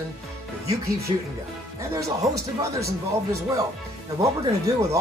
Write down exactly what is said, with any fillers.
You Keep Shooting guy. And there's a host of others involved as well. And what we're going to do with all